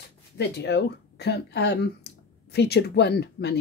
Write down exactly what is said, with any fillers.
video um, featured one money.